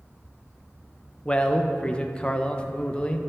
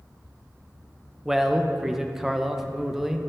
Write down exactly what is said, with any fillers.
Well, greeted Karlov moodily.